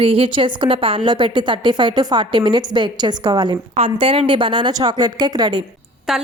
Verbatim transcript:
Reheat చేసుకున్న pan లో పెట్టి thirty five to forty minutes bake చేసుకోవాలి. అంతేనండి, బనానా చాక్లెట్ కేక్ రెడీ.